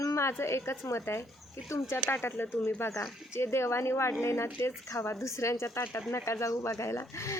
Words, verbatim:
माझं एकच मत आहे की तुमच्या ताटातलं तुम्ही बघा, जे देवाने वाढले ना तेच खावा, दुसऱ्यांच्या ताटात नका जाऊ बघायला.